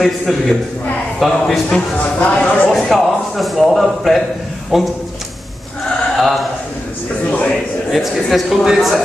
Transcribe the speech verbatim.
Letzter wird, dann bist du oft keine Angst, dass lauter bleibt. Und äh, jetzt, das kommt jetzt